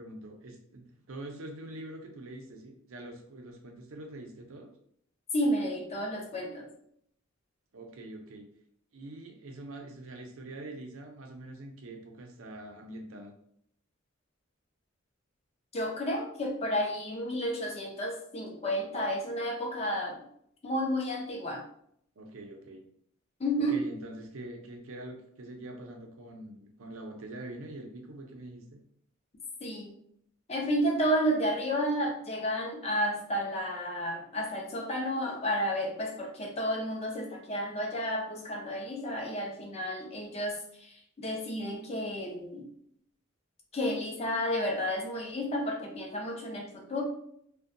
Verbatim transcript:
Pregunto, ¿es- ¿todo esto es de un libro que tú leíste, sí? O sea, los, cu- los cuentos te los leíste todos. Sí, me leí todos los cuentos. Ok, ok. Y eso más, o sea, la historia de Elisa, más o menos en qué época está ambientada. Yo creo que por ahí mil ochocientos cincuenta es una época muy, muy antigua. Ok, ok. Ok, Ujú. entonces, ¿qué, qué, qué era lo que qué seguía pasando con, con la botella de vino y el pico? ¿Fue que me dijiste? Sí. En fin, que todos los de arriba llegan hasta la, hasta el sótano para ver pues por qué todo el mundo se está quedando allá buscando a Elisa y al final ellos deciden que, que Elisa de verdad es muy lista porque piensa mucho en el futuro